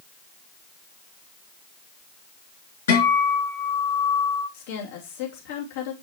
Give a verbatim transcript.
Skin a six pound cut of